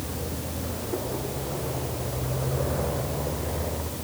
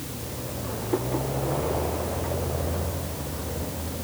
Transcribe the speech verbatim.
(no speech)